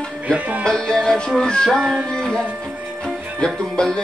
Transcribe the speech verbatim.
як тумбаля жужжание, як тумбаля